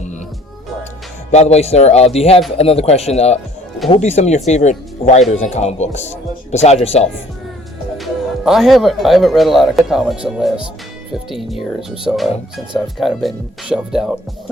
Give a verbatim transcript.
By the way, sir, uh, do you have another question? Uh, who would be some of your favorite writers in comic books besides yourself? I haven't I haven't read a lot of comics in the last fifteen years or so uh, since I've kind of been shoved out.